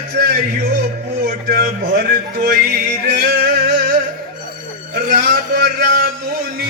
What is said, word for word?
पोट भरतोई रे राम रामुनी